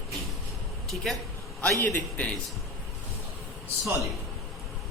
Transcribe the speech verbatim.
ठीक है, आइए देखते हैं इसे। सॉलिड